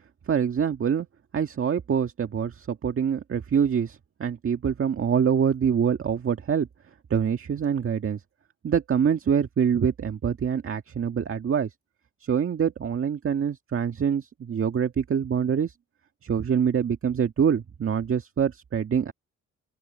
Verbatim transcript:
For example, I saw a post about supporting refugees, and people from all over the world offered help, donations, and guidance. The comments were filled with empathy and actionable advice, showing that online kindness transcends geographical boundaries. Social media becomes a tool not just for spreading